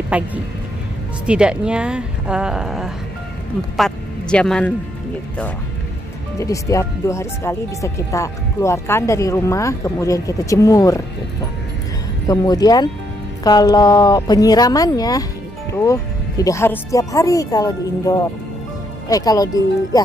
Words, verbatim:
pagi. Setidaknya uh, empat jaman gitu. Jadi setiap dua hari sekali bisa kita keluarkan dari rumah, kemudian kita jemur gitu. Kemudian kalau penyiramannya itu tidak harus setiap hari kalau di indoor. Eh kalau di ya